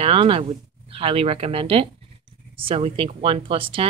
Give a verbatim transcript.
down, I would highly recommend it. So we think one plus ten.